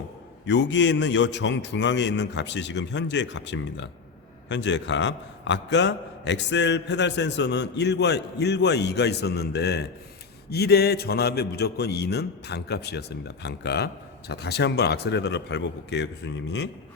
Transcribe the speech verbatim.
여기에 있는 이 정중앙에 있는 값이 지금 현재의 값입니다. 현재의 값. 아까 엑셀 페달 센서는 일과 일과 이가 있었는데 일의 전압의 무조건 이는 반값이었습니다. 반값. 자, 다시 한번 악셀레더를 밟아 볼게요, 교수님이.